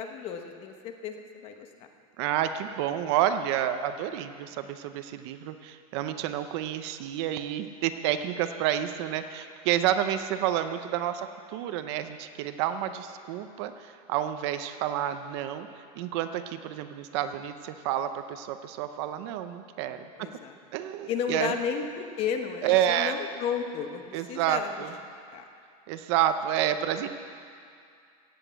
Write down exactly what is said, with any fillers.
Maravilhoso, eu tenho certeza que você vai gostar. Ai, que bom. Olha, adorei, viu, saber sobre esse livro. Realmente eu não conhecia e ter técnicas para isso, né? Porque é exatamente o que você falou, é muito da nossa cultura, né? A gente querer dar uma desculpa ao invés de falar não, enquanto aqui, por exemplo, nos Estados Unidos, você fala para a pessoa, a pessoa fala: "Não, não quero". Exato. E não E dá é nem um porquê, não é só um não é, pronto, não precisa exato, justificar. exato. É, pra gente